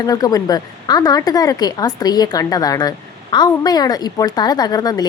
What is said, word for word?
വർഷങ്ങൾക്ക് മുൻപ് ആ നാട്ടുകാരൊക്കെ ആ സ്ത്രീയെ കണ്ടതാണ്. ആ ഉമ്മയാണ് ഇപ്പോൾ തല തകർന്ന നിലയിൽ